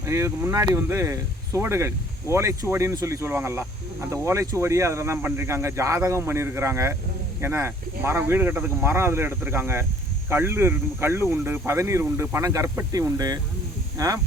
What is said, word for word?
இதுக்கு முன்னாடி வந்து சுவடுகள் ஓலைச்சுவடின்னு சொல்லி சொல்லுவாங்கல்ல, அந்த ஓலைச்சுவடியை அதில் தான் பண்ணியிருக்காங்க. ஜாதகம் பண்ணியிருக்கிறாங்க. ஏன்னா மரம் வீடு கட்டுறதுக்கு மரம் அதில் எடுத்திருக்காங்க. கல் கல் உண்டு, பதநீர் உண்டு, பனங்கற்பட்டி உண்டு,